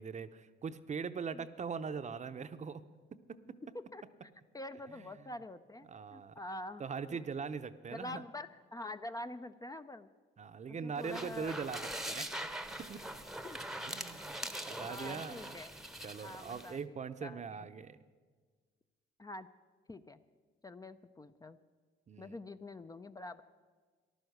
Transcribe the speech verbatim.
दे रहे, कुछ पेड़ पे लटकता हुआ नजर आ रहा है मेरे को। पेड़ पे तो बहुत सारे होते हैं। हाँ, तो हाँ। हर चीज जला नहीं सकते है जला ना। पर, हाँ जला नहीं सकते ना पर। हाँ, लेकिन उसमें नारियल थोड़ा को सा। जरूर जला सकते हैं। बता हाँ दिया। ठीक है। चलो, हाँ अब बता एक पॉइंट से बता मैं दिया। आगे। हाँ ठीक है। चल मेरे से पूछ अब। वैसे हम्म, जीतने नहीं दूंगी बराबर।